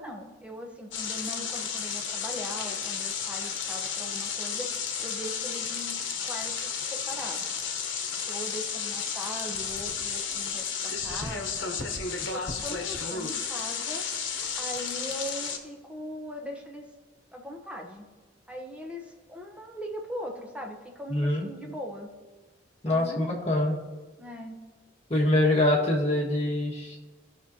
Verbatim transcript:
Não, eu assim, quando eu não, quando, quando eu vou trabalhar ou quando eu saio de casa pra alguma coisa, eu deixo eles em quartos separados. Ou deixo um na sala, outro deixo no resto da casa. Quando eu tô em casa, aí eu fico, eu deixo eles à vontade. Aí eles, um não liga pro outro, sabe? Fica um assim, de Hum. boa. Nossa, que Então, bacana. é. Os meus gatos, eles